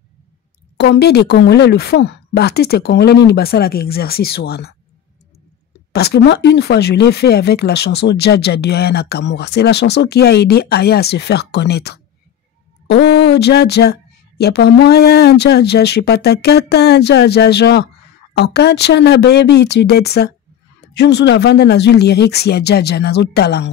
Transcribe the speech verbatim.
Combien de Congolais le font? Artistes congolais ni basala qui exercice wana. Parce que moi, une fois, je l'ai fait avec la chanson Djadja de Aya Nakamura. C'est la chanson qui a aidé Aya à se faire connaître. Oh, Djadja, y a pas moyen, Djadja, je suis pas ta cata, Djadja, genre, en kachana, baby, tu dettes ça. Je me souviens avant dans la lyrics, il y a Djadja, dans un talent.